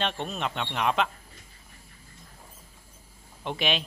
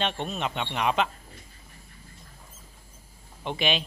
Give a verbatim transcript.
nó cũng ngọt ngọt ngọt á. Ok.